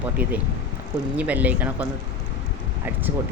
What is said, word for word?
support ചെയ്തേ കുഞ്ഞ് ബെല്ലൈക്കണൊക്കെ ഒന്ന് അടിച്ച് പൊട്ടി